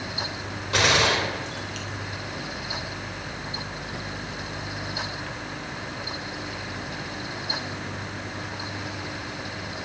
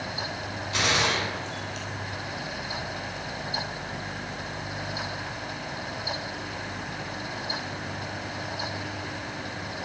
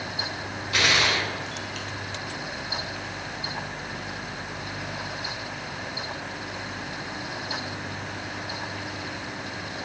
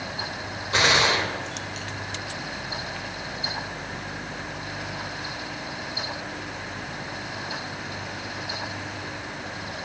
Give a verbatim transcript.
(no speech)